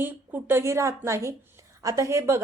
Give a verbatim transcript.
कुठंही राहत नाही. आता हे बघा